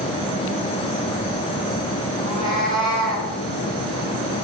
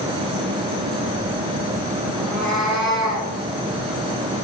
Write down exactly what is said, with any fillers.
(no speech)